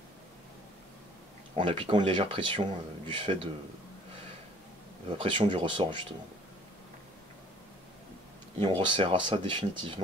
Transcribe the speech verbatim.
en appliquant une légère pression euh, du fait de, de la pression du ressort justement. Et on resserrera ça définitivement